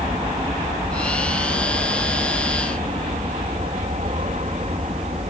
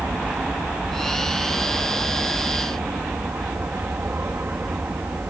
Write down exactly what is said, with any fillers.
(no speech)